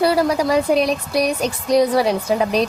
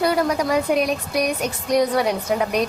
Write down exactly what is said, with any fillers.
நம்ம Tamil serial express exclusive instant update